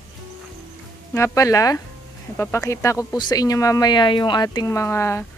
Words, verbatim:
Nga pala, ipapakita ko po sa inyo mamaya yung ating mga